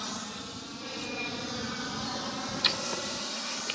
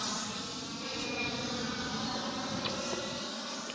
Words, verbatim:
(no speech)